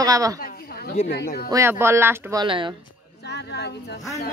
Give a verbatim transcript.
अब ओ यहाँ बल लास्ट बल है।